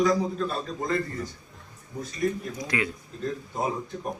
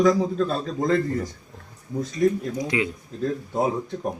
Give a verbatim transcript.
প্রধানমন্ত্রী তো কালকে বলে দিয়েছে মুসলিম এবং এদের দল হচ্ছে কংগ্রেস।